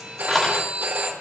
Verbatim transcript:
(no speech)